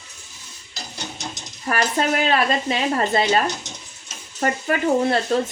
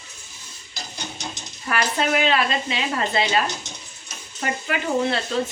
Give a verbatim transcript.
फारसा वेळ लागत नाही भाजायला, फटफट होऊन जातो.